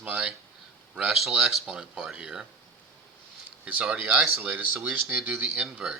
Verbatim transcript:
my rational exponent part here. It's already isolated, so we just need to do the inverse.